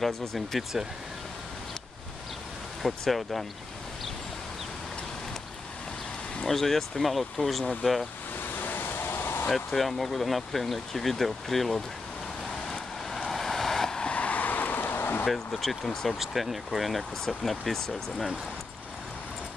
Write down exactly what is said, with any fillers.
Razvozim ptice po ceo dan. Možda jeste malo tužno da eto ja mogu da napravim neki video prilog bez da čitam saopštenje koje je neko sad napisao za mene.